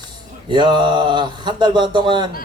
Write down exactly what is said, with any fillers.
이야, 한 달 반 동안